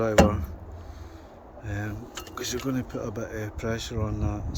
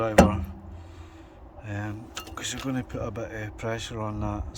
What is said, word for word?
driver, and because you're going to put a bit of pressure on that.